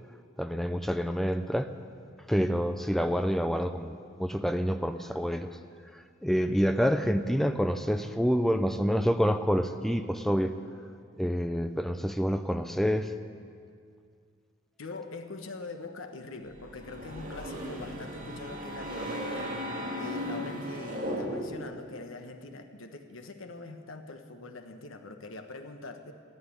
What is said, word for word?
también hay mucha que no me entra, pero sí la guardo y la guardo con mucho cariño por mis abuelos. Eh, y de acá de Argentina, ¿conocés fútbol? Más o menos yo conozco los equipos, obvio, eh, pero no sé si vos los conocés. Yo he escuchado de Boca y River, porque creo que es un clásico bastante escuchado aquí en Latinoamérica. Y ahora que estás mencionando que eres de Argentina, yo, te, yo sé que no ves tanto el fútbol de Argentina, pero quería preguntarte